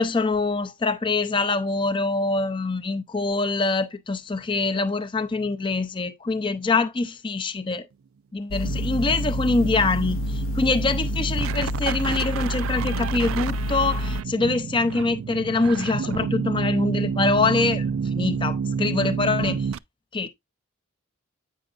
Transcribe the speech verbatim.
sono strapresa, lavoro mm, in call piuttosto che lavoro tanto in inglese, quindi è già difficile di per sé, inglese con indiani, quindi è già difficile di per sé rimanere concentrati a capire tutto. Se dovessi anche mettere della musica, soprattutto magari con delle parole, finita, scrivo le parole che